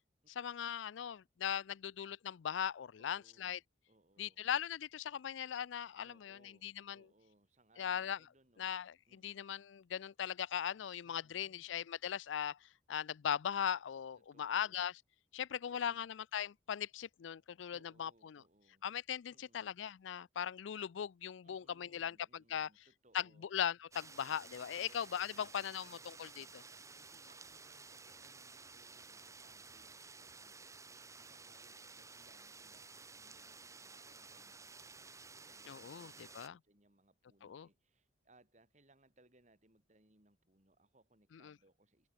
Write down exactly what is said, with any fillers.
Sa mga ano, na nagdudulot ng baha or Oo, landslide dito, oo. lalo na dito sa Kamaynalaan na alam mo 'yun, na Oo, hindi naman, oo, ah, sang-ayon na ako dun 'no. na hindi Mm. naman gano'n talaga ka-ano, yung mga Mm. drainage ay madalas, ah, ah, nagbabaha o Totoo. umaagas. Siyempre kung wala nga Mm. naman tayong panipsip nun katulad ng mga Oo, puno, oo. ah, may tendency Mm. talaga na parang lulubog yung buong Kamaynilaan Mm, kapagka mm, totoo. tag-ulan o tag-baha, 'di ba? Eh, ikaw ba, ano bang pananaw mo tungkol dito? Kasi ako naman, kung tutuusin siyempre yung pag-ulan, napakahalaga ng pag-ulan para sa kanila sa kanilang pagtatanim ng Oo, 'di ba? ganiyang mga puno, Totoo. eh. At, ah, kailangan talaga natin magtanim ng puno. Ako, Mm. konektado ako sa is